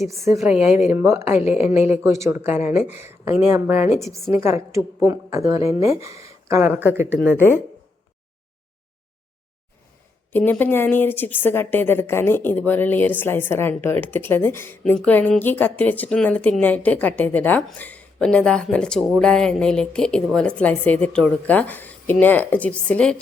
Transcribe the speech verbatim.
Chips fry ആയി വരുമ്പോൾ അതിൽ എണ്ണയിലേക്ക് ഒഴിച്ചു കൊടുക്കാനാണ്. അങ്ങനെ ആകുമ്പോഴാണ് ചിപ്സിന് കറക്റ്റ് ഉപ്പും അതുപോലെ തന്നെ കളറൊക്കെ കിട്ടുന്നത്. പിന്നെ ഇപ്പം ഞാൻ ഈ ഒരു ചിപ്സ് കട്ട് ചെയ്തെടുക്കാൻ ഇതുപോലെയുള്ള ഈ ഒരു സ്ലൈസറാണ് കേട്ടോ എടുത്തിട്ടുള്ളത്. നിങ്ങൾക്ക് വേണമെങ്കിൽ കത്തി വെച്ചിട്ട് നല്ല തിന്നായിട്ട് കട്ട് ചെയ്തിടാം. പിന്നെ അതാ നല്ല ചൂടായ എണ്ണയിലേക്ക് ഇതുപോലെ സ്ലൈസ് ചെയ്തിട്ട് കൊടുക്കുക. പിന്നെ ചിപ്സിൽ